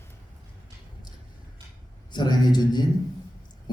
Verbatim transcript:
사랑해 주님,